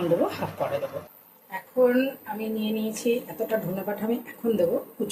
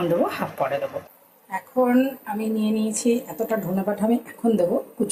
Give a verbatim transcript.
দেবো, হাফ পরে দেবো। এখন আমি নিয়ে নিয়েছি এতটা ধনেপাতা, আমি এখন দেবো কুচি।